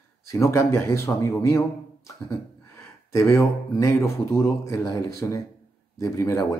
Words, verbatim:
Si no cambias eso, amigo mío, te veo negro futuro en las elecciones de primera vuelta.